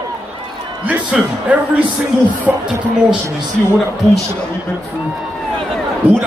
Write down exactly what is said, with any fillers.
Listen, every single fucked up emotion you see, all that bullshit that we've been through, all that